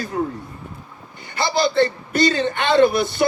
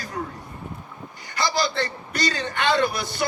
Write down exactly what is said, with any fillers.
How about they beat it out of us so